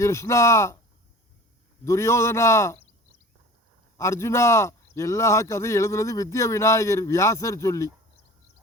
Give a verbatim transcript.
కృష్ణ, துரியோதனா, அர்ஜுனா எல்லா கதையும் எழுதுனது வித்ய விநாயகர் வியாசர் சொல்லி.